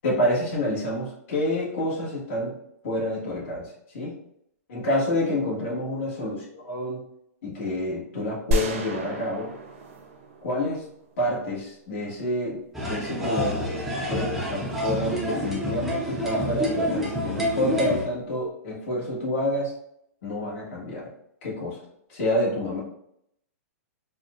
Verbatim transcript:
¿Te parece si analizamos qué cosas están fuera de tu alcance? ¿Sí? En caso de que encontremos una solución y que tú la puedas llevar a cabo, ¿cuáles partes de ese, de ese problema son las que están fuera, definitivamente están fuera de tu alcance? Que no importa qué tanto esfuerzo tú hagas, no van a cambiar. ¿Qué cosa? Sea de tu mamá.